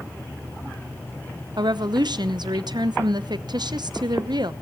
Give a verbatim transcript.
A revolution is a return from the fictitious to the real.